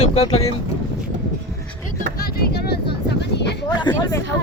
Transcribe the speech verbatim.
YouTube ka lagi. YouTube ka diri karon sa kani.